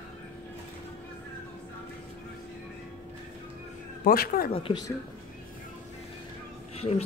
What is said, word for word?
Boş galiba, kimse yok. Şimdi